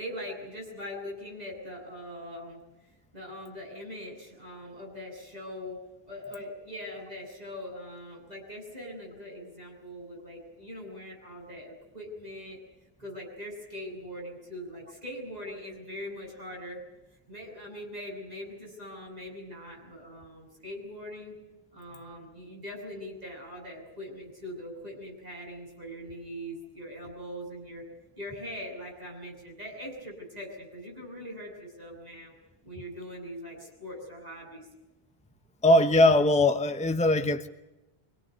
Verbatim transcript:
They like just by looking at the um, the um, the image um, of that show, or, or yeah, of that show. Um, like they're setting a good example with like you know wearing all that equipment, because like they're skateboarding too. Like skateboarding is very much harder. Maybe, I mean maybe maybe to some, maybe not, but um, skateboarding. Um, you, you definitely need that all that equipment too, the equipment paddings for your knees, your elbows, and your your head, like I mentioned, that extra protection, because you can really hurt yourself, man, when you're doing these like sports or hobbies. Oh yeah, well, uh, is that against